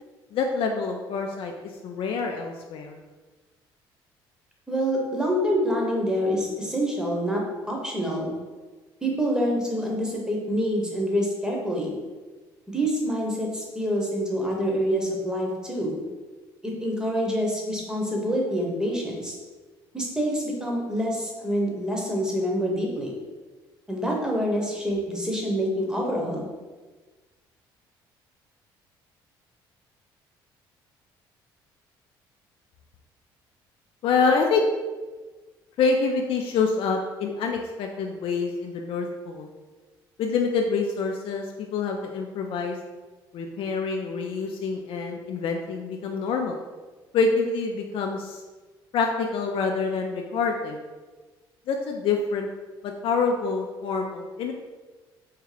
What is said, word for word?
That level of foresight is rare elsewhere. Well, long term planning there is essential, not optional. People learn to anticipate needs and risk carefully. This mindset spills into other areas of life too. It encourages responsibility and patience. Mistakes become less, I mean, lessons remembered deeply. And that awareness shapes decision making overall. Well, I think creativity shows up in unexpected ways in the North Pole. With limited resources, people have to improvise, repairing, reusing, and inventing become normal. Creativity becomes practical rather than decorative. That's a different but powerful form of